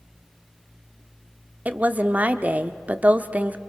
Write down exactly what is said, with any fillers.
It was in my day, but those things